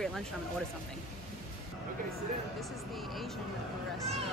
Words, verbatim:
At lunchtime and order something. Okay, sit in. This is the Asian restaurant.